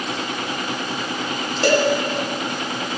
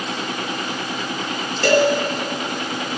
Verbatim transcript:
(no speech)